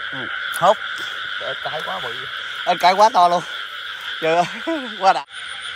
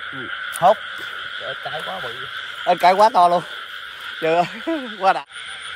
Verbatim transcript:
Hốt. Cái quá bự. Cái quá to luôn. Chưa quá đã.